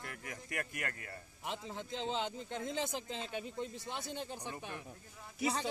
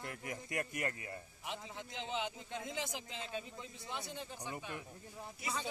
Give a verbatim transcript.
की हत्या किया गया है। आत्महत्या वो आदमी कर ही नहीं सकते हैं, कभी कोई विश्वास ही नहीं कर सकता।